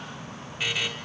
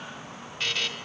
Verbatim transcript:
(no speech)